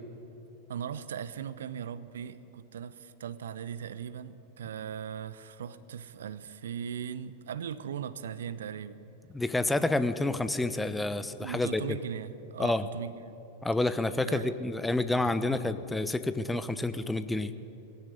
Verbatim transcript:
انا رحت ألفين وكام يا ربي، كنت انا في تالتة اعدادي تقريبا. ك... رحت في ألفين قبل الكورونا بسنتين تقريبا. دي كان ساعتها كان مئتين وخمسين سا- حاجه زي تلتمية كده. جنيه اه تلتمية اه. جنيه. أنا بقول لك انا فاكر دي ايام الجامعه عندنا كانت سكه مئتين وخمسين تلتمية جنيه.